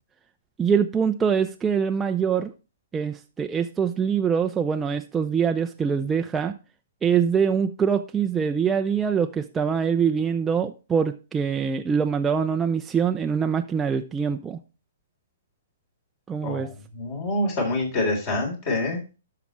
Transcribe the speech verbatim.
Y el punto es que el mayor, este, estos libros o bueno, estos diarios que les deja es de un croquis de día a día lo que estaba él viviendo porque lo mandaban a una misión en una máquina del tiempo. ¿Cómo ves? Oh, está muy interesante, ¿eh?